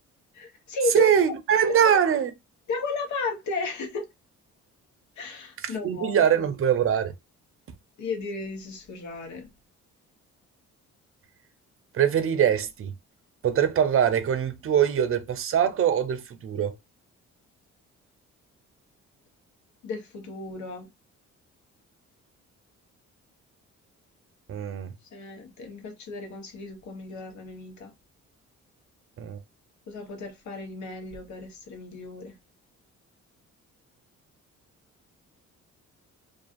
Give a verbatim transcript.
Sì, Sì, da quella per parte. andare! Da quella parte. Il No, bigliare non puoi lavorare. io direi di sussurrare. Preferiresti poter parlare con il tuo io del passato o del futuro? Del futuro. Mm, Se te- mi faccio dare consigli su come migliorare la mia vita. mm. Cosa poter fare di meglio per essere migliore.